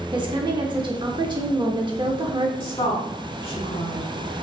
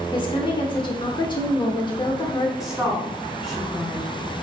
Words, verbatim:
is coming at such an opportune moment to build the heart stop.